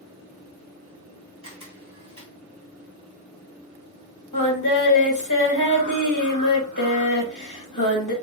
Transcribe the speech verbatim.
On the lesser heavy matter, on the